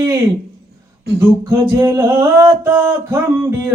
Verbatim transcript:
दुःख झेलता खंबीर